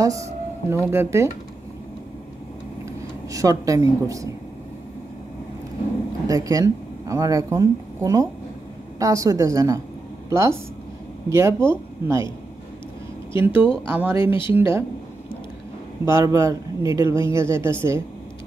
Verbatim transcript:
No গ্যাপে short timing করছি। দেখেন আমার এখন কোনো টাচ হইতেছে না, প্লাস গ্যাপও নাই। কিন্তু আমার এই মেশিনটা বারবার নিডল ভেঙে যাইতেছে,